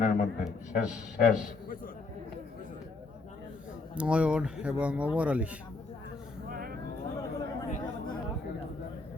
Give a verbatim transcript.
মধ্যে শেষ শেষ নয়ন এবং ওমর আলী।